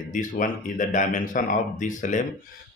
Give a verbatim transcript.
This one is the dimension of this slab.